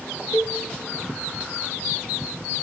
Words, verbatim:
(no speech)